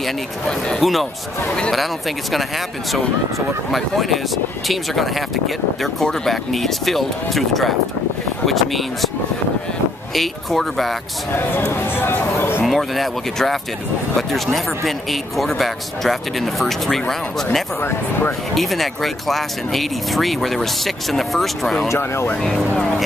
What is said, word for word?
Any, who knows? But I don't think it's going to happen. So, so what my point is, teams are going to have to get their quarterback needs filled through the draft, which means eight quarterbacks, more than that will get drafted, but there's never been eight quarterbacks drafted in the first three rounds. Right, never. Right, right. Even that great class in eighty-three where there were six in the first round. John Elway.